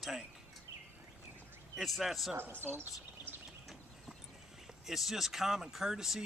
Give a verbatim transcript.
tank. It's that simple, folks. It's just common courtesy